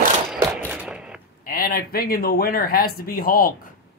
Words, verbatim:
And I think in the winner has to be Hulk.